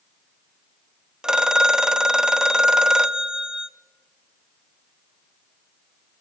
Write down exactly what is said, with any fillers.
(no speech)